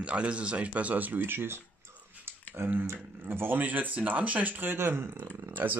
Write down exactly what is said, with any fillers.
Alles ist eigentlich besser als Luigi's. Ähm, warum ich jetzt den Namen schlecht rede? Also